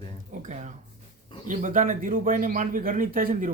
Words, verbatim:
Okay, એ બધાને ધીરુભાઈ ને માંડવી ઘરની જ થાય છે ને?